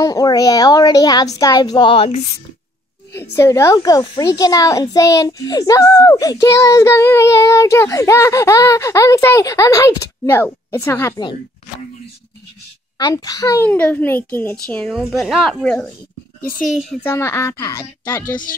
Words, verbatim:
Don't worry, I already have Skyblogs. So don't go freaking out and saying, no, Kayla is going to be making another channel. Ah, ah, I'm excited. I'm hyped. No, it's not happening. I'm kind of making a channel, but not really. You see, it's on my iPad. That just